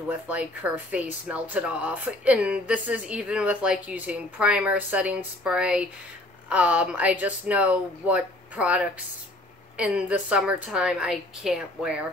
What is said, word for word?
with like her face melted off. And this is even with like using primer, setting spray. Um, I just know what products in the summertime I can't wear.